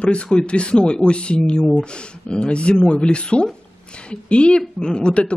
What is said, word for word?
происходит весной, осенью, зимой в лесу. И вот это